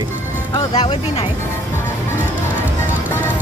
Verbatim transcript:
Oh, that would be nice.